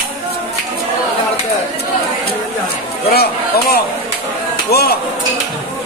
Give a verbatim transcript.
Bra, vamos. Wow.